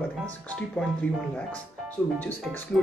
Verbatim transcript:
sixty point three one lakhs, so which is excluded